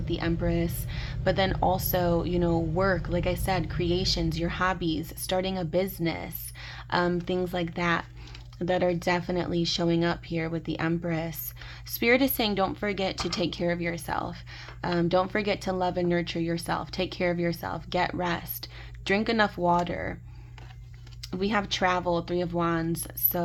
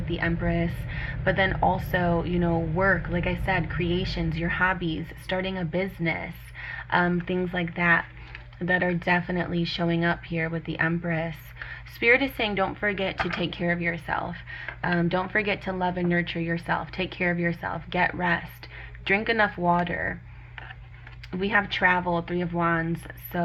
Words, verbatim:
the Empress, but then also, you know, work, like I said, creations, your hobbies, starting a business, um, things like that, that are definitely showing up here with the Empress. Spirit is saying don't forget to take care of yourself. Um, don't forget to love and nurture yourself. Take care of yourself. Get rest. Drink enough water. We have travel, Three of Wands. So